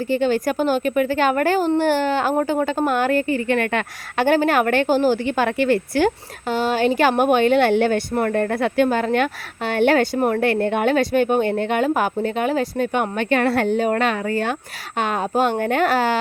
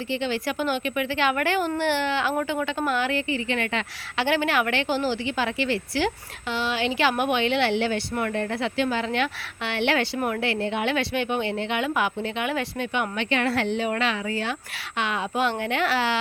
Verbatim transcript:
ഒതുക്കിയൊക്കെ വെച്ച് അപ്പോൾ നോക്കിയപ്പോഴത്തേക്ക് അവിടെ ഒന്ന് അങ്ങോട്ടും ഇങ്ങോട്ടൊക്കെ മാറിയൊക്കെ ഇരിക്കണം കേട്ടോ. അങ്ങനെ പിന്നെ അവിടെയൊക്കെ ഒന്ന് ഒതുക്കി പറക്കി വെച്ച് എനിക്ക് അമ്മ പോയതിൽ നല്ല വിഷമമുണ്ട് കേട്ടോ. സത്യം പറഞ്ഞാൽ നല്ല വിഷമമുണ്ട്. എന്നെക്കാളും വിഷമം ഇപ്പം എന്നെക്കാളും പാപ്പുവിനേക്കാളും വിഷമം ഇപ്പം അമ്മയ്ക്കാണ് നല്ലോണം അറിയാം. അപ്പോൾ അങ്ങനെ